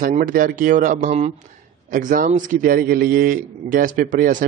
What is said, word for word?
assignment तैयार किए और अब हम एग्ज़ाम्स की तैयारी के लिए गैस पेपर या